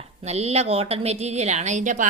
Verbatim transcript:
നല്ല കോട്ടൺ മെറ്റീരിയലാണ്. ഇതിൻ്റെ